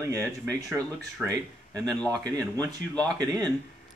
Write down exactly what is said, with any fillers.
the edge, make sure it looks straight, and then lock it in. Once you lock it in,